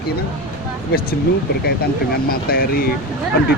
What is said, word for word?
Kira wis jenuh berkaitan dengan materi pendidikan.